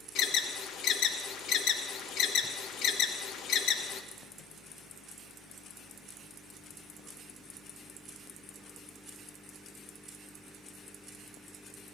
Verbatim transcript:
(no speech)